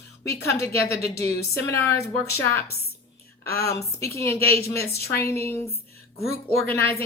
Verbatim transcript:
We come together to do seminars, workshops, um, speaking engagements, trainings, group organizing